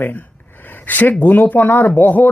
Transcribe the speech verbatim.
সে গুণপনার বহর